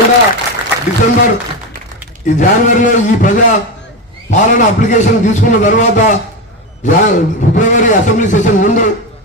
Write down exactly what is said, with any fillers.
December ఈ జనవరిలో ఈ ప్రజా పాలన అప్లికేషన్ తీసుకున్న తర్వాత ఫిబ్రవరి అసెంబ్లీ సెషన్ ముందు